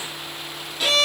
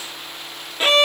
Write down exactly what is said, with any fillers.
(no speech)